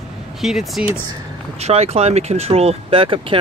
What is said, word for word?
heated seats, tri-climate control, backup camera.